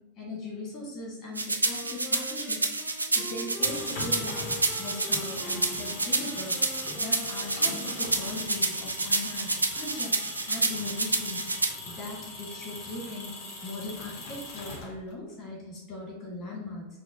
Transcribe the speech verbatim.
energy resources, and the positive partnership to then create a greener, more strong, and sustainable. There are also policies of finance, culture, and innovation that it should rethink modern architecture alongside historical landmarks.